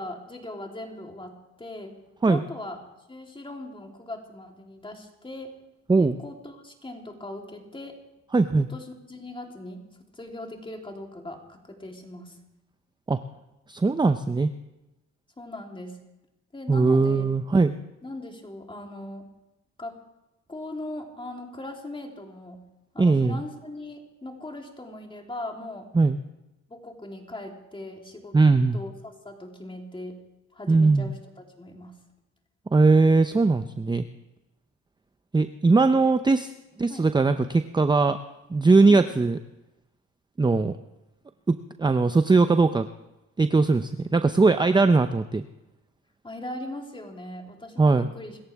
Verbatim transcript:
授業は全部終わって、はい。あとは修士論文くがつまでに出して、おで、お。高等試験とかを受けて、はいはい。今年のじゅうにがつに卒業できるかどうかが確定します。あ、そうなんですね。そうなんです。で、うなので、ー、はい。なんでしょう、あの、学校の、あのクラスメートも、あえのフランえ、スに残る人もいれば、もはい。う母国に帰って仕うん。事をさっさと決めて始めちゃううん。人たちもいます。えー、そうなんですね。え、今のテス、テスはい。トとかなんか結果がじゅうにがつの、う、あの、卒業かどうか影響するんですね。なんかすごい間あるなと思って。間ありますよね。私もびっはくりし